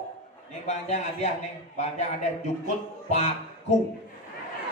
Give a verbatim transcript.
Nih panjang hadiah nih, panjang hadiah jukut paku.